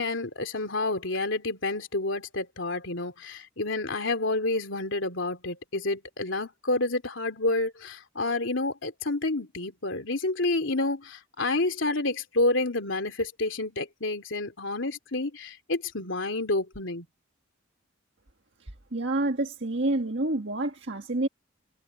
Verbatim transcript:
And somehow reality bends towards that thought, you know. Even I have always wondered about it. Is it luck or is it hard work, or you know it's something deeper? Recently, you know, I started exploring the manifestation techniques, and honestly it's mind opening. Yeah, the same. You know what fascinates?